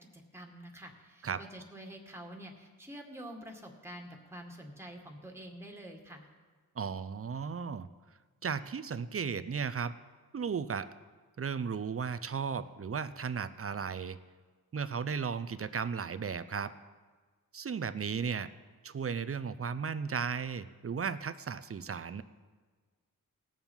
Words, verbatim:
กิจกรรมนะคะก็จะครับช่วยให้เขาเนี่ยเชื่อมโยงประสบการณ์กับความสนใจของตัวเองได้เลยค่ะ อ๋อจากที่สังเกตเนี่ยครับลูกอะเริ่มรู้ว่าชอบหรือว่าถนัดอะไรเมื่อเขาได้ลองกิจกรรมหลายแบบครับซึ่งแบบนี้เนี่ยช่วยในเรื่องของความมั่นใจหรือว่าทักษะสื่อสาร